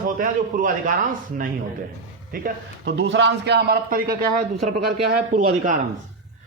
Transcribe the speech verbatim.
होते हैं जो पूर्वाधिकारांश नहीं होते। ठीक है, तो दूसरा अंश क्या हमारा तरीका क्या है, दूसरा प्रकार क्या है, पूर्वाधिकारांश।